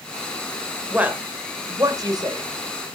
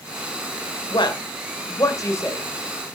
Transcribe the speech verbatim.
Well, what do you say?